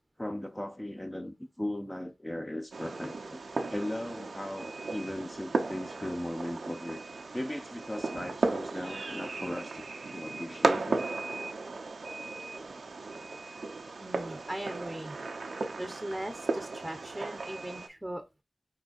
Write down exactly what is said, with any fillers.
from the coffee and the cool night air is perfect. I love how even simple things feel more meaningful here. Maybe it's because life slows down enough for us to you know, appreciate it. Mm, I agree. There's less distraction even through